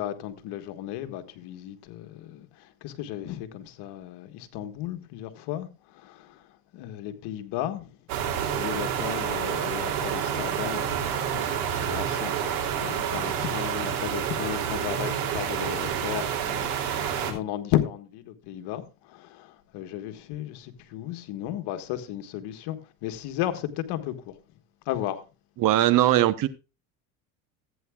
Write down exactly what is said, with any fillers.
vas attendre toute la journée, bah, tu visites. euh, Qu'est-ce que j'avais fait comme ça? euh, Istanbul plusieurs fois, euh, les Pays-Bas, au lieu d'attendre euh, Amsterdam, en train, la phase de train sans arrêt qui part de l'aéroport, sinon dans différentes villes aux Pays-Bas. Euh, j'avais fait, je sais plus où, sinon, bah, ça c'est une solution. Mais six heures, c'est peut-être un peu court. À voir. Ouais, non, et en plus,